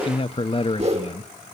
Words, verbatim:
Clean up her letter again.